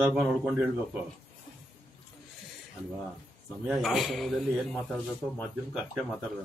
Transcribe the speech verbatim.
ಸಂದರ್ಭ ನೋಡ್ಕೊಂಡು ಹೇಳ್ಬೇಕು ಅಲ್ವಾ. ಸಮಯ ಯಾವ ಸಮಯದಲ್ಲಿ ಏನ್ ಮಾತಾಡ್ಬೇಕೋ ಮಾಧ್ಯಮಕ್ಕೆ ಅಷ್ಟೇ ಮಾತಾಡ್ಬೇಕು.